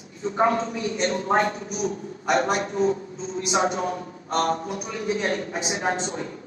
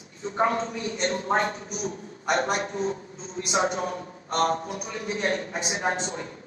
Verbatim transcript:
If you come to me and would like to do, I would like to do research on uh, controlling the hearing, I said, I'm sorry.